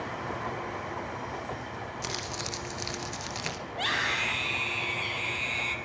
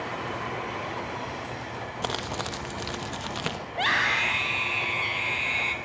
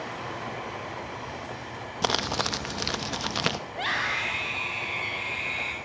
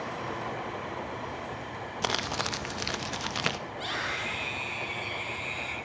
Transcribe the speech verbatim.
(no speech)